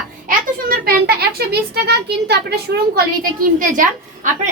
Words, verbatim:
এত সুন্দর প্যান্টটা একশো বিশ টাকা, কিন্তু আপনারা শোরুম কোয়ালিটিতে কিনতে যান আপনারা